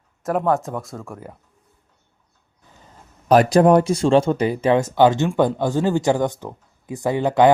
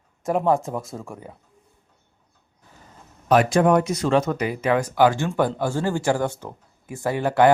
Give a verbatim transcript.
चला मग आजचा भाग सुरू करूया. आजच्या भागाची सुरुवात होते त्यावेळेस अर्जुन पण अजूनही विचारत असतो की सालीला काय